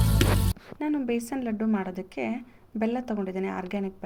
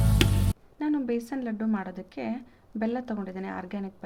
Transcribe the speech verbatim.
ನಾನು ಬೇಸನ್ ಲಡ್ಡು ಮಾಡೋದಕ್ಕೆ ಬೆಲ್ಲ ತೊಗೊಂಡಿದ್ದೀನಿ, ಆರ್ಗ್ಯಾನಿಕ್